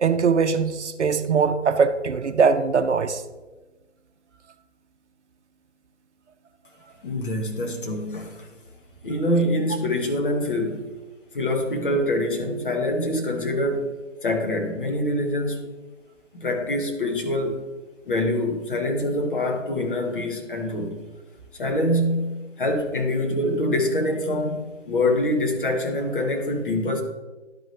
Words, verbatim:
incubation space more effectively than the noise. Yes, that's true. You know, in spiritual and phil- philosophical tradition, silence is considered sacred. Many religions practice spiritual value silence as a path to inner peace and truth. Silence helps individual to disconnect from worldly distraction and connect with deeper